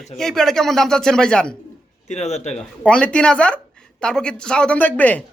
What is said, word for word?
এই পেয়ারটা কেমন দাম চাচ্ছেন ভাইজান? তিন হাজার টাকা। অনলি তিন হাজার। তারপর কি চাওয়া দাম থাকবে?